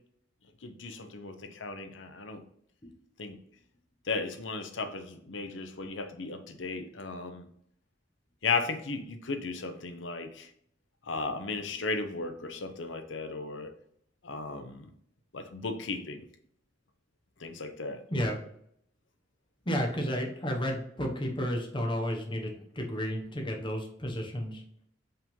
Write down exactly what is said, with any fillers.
could do something with accounting. I, I don't think that is one of the toughest majors where you have to be up to date. Um, yeah, I think you, you could do something like uh, administrative work or something like that, or um, like bookkeeping, things like that. Yeah, yeah, because I, I read bookkeepers don't always need a degree to get those positions.